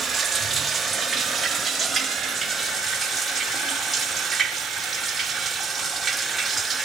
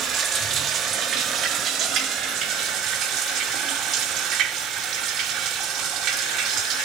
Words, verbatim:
(no speech)